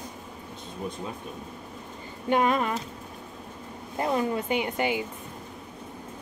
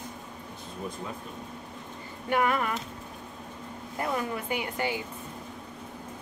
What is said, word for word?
This is what's left of them. Nah. That one was Aunt Sade's.